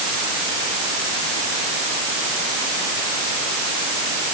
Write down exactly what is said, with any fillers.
(no speech)